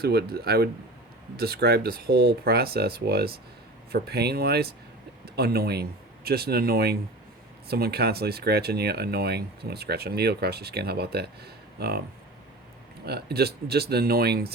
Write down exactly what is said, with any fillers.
what I would describe this whole process was, for pain-wise, annoying. Just an annoying. Someone constantly scratching you, annoying. Someone scratching a needle across your skin. How about that? Um, uh, just just an annoying